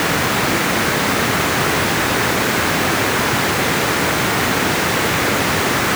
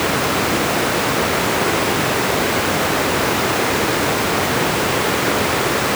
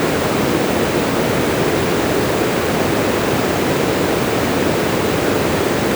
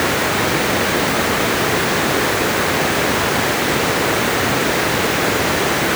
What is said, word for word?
(no speech)